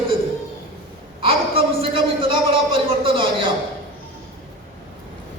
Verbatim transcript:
अब कम से कम इतना बड़ा परिवर्तन आ गया।